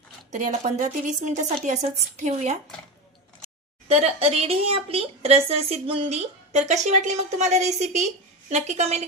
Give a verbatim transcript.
तर याला पंधरा ते वीस मिनिटांसाठी असंच ठेवूया। तर रेडी आहे आपली रसरशीत बुंदी। तर कशी वाटली मग तुम्हाला रेसिपी नक्की कमेंट